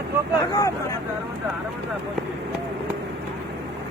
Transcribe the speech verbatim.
Go, go, go.